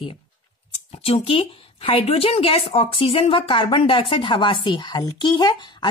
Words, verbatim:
ये क्योंकि hydrogen gas oxygen व कार्बन डाइऑक्साइड हवा से हल्की है